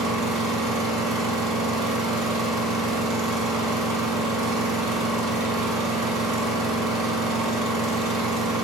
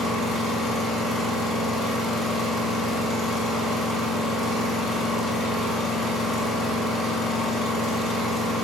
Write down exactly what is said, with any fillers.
(no speech)